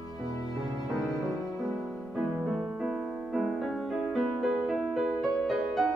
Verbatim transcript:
(no speech)